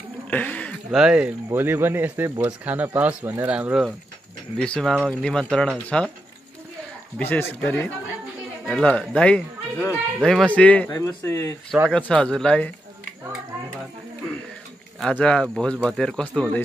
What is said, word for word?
ल है भोलि पनि यस्तै भोज खान पाओस् भनेर हाम्रो विशु मामाको निमन्त्रण छ विशेष गरी। ल दाइ जय मसी स्वागत छ हजुरलाई। आज भोज भतेर कस्तो हुँदैछ?